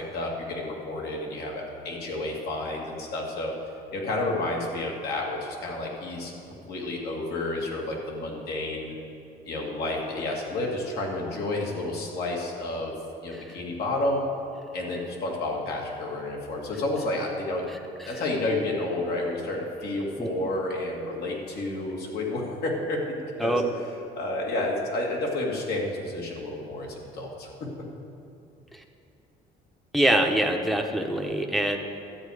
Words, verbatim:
up, you're getting reported, and you have H O A fines and stuff. So it kind of reminds me of that, which is kind of like he's completely over sort of like the mundane, you know, life that he has to live, just trying to enjoy his little slice of, you know, Bikini Bottom, and then SpongeBob and Patrick are running it for him. So it's almost like, you know, that's how you know you're getting old, right? When you start to feel for and relate to Squidward. Oh. Uh, yeah, it's, I definitely understand his position a little more as an adult. Yeah, yeah, definitely. And